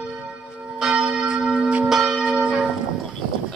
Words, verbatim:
(no speech)